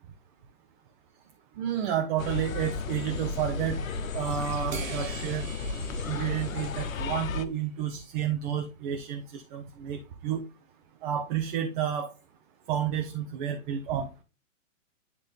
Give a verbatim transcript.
Mm, uh, totally, it's easy to forget uh, the shared ingredients that want to into same those Asian systems make you appreciate the foundations were built on.